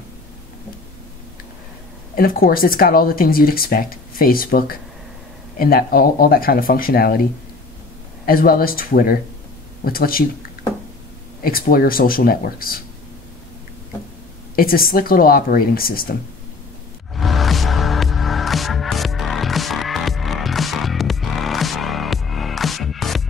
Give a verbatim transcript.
And of course, it's got all the things you'd expect, Facebook, and that all, all that kind of functionality, as well as Twitter, which lets you explore your social networks. It's a slick little operating system.